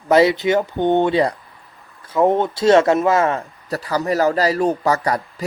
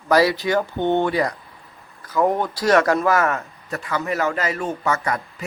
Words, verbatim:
ใบเชื้อพลูเนี่ยเขาเชื่อกันว่าจะทำให้เราได้ลูกปลากัด